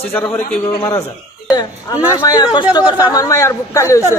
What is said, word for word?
Caesar পরে কিভাবে মারা যায়? আমার মায়া কষ্ট করতে আমার মায়ার বুক খালি হইছে।